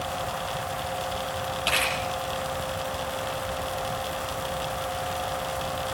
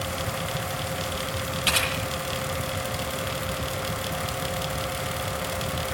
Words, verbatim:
(no speech)